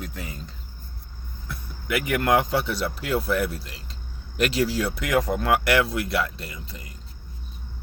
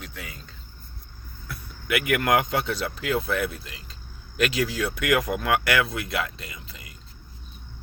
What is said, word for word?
everything. They give motherfuckers a pill for everything. They give you a pill for my, every goddamn thing.